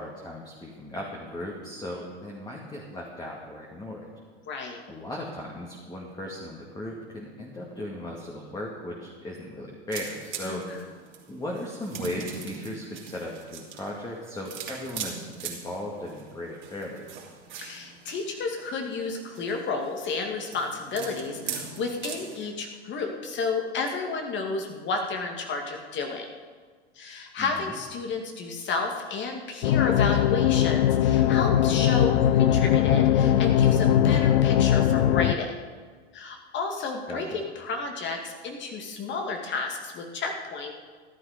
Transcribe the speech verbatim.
hard time speaking up in groups, so they might get left out or ignored. Right. A lot of times, one person in the group can end up doing most of the work, which isn't really fair. So, what are some ways teachers could set up group projects so everyone is involved and graded fairly? Teachers could use clear roles and responsibilities within each group so everyone knows what they're in charge of doing. Having students do self and peer evaluations helps show who contributed and gives a better picture for grading. Also, breaking projects into smaller tasks with checkpoints